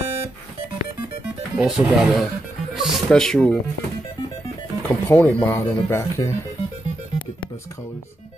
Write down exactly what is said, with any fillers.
Also got a special component mod on the back here. Get the best colors.